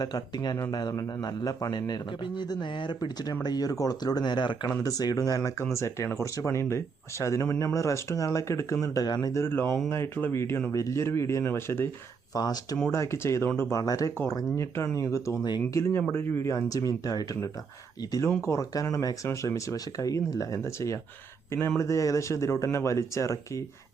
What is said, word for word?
Cutting കാര്യങ്ങളും ഉണ്ടായതുകൊണ്ട് തന്നെ നല്ല പണി തന്നെയായിരുന്നു. പിന്നെ ഇത് നേരെ പിടിച്ചിട്ട് നമ്മുടെ ഈ ഒരു കുളത്തിലൂടെ നേരെ ഇറക്കണം, എന്നിട്ട് സൈഡും കാര്യങ്ങളൊക്കെ ഒന്ന് സെറ്റ് ചെയ്യണം. കുറച്ച് പണിയുണ്ട്, പക്ഷേ അതിന് മുന്നേ നമ്മൾ റെസ്റ്റും കാര്യങ്ങളൊക്കെ എടുക്കുന്നുണ്ട്. കാരണം ഇതൊരു ലോങ് ആയിട്ടുള്ള വീഡിയോ ആണ്, വലിയൊരു വീഡിയോ ആണ്. പക്ഷേ ഇത് ഫാസ്റ്റ് മോഡാക്കി ചെയ്തുകൊണ്ട് വളരെ കുറഞ്ഞിട്ടാണ് നിങ്ങൾക്ക് തോന്നുന്നത്. എങ്കിലും നമ്മുടെ ഒരു വീഡിയോ അഞ്ച് മിനിറ്റ് ആയിട്ടുണ്ട് കേട്ടോ. ഇതിലും കുറക്കാനാണ് മാക്സിമം ശ്രമിച്ചത്, പക്ഷേ കഴിയുന്നില്ല, എന്താ ചെയ്യുക. പിന്നെ നമ്മളിത് ഏകദേശം ഇതിലോട്ട് തന്നെ വലിച്ചിറക്കി